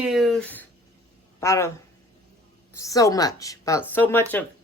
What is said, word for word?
about a, so much, about so much of